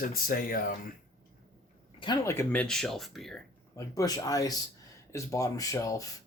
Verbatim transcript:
It's a um, kind of like a mid-shelf beer. Like Busch Ice is bottom shelf.